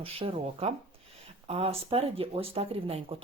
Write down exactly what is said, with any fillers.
широка, а спереді ось так рівненько.